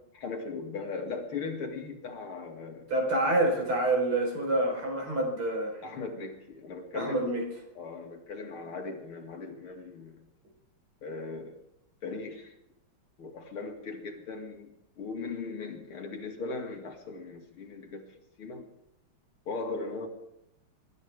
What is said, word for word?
حنفي القبه، لا طير انت دي بتاع بتاع بتاع عارف بتاع ال- اسمه ده محمد احمد احمد مكي. انا احمد بتكلم، مكي. اه انا بتكلم عن عادل امام. عادل امام آه تاريخ وافلامه كتير جدا، ومن من يعني بالنسبه لي من احسن الممثلين اللي جت في السينما. واقدر ان انا